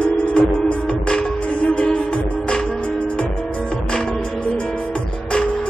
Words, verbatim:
(no speech)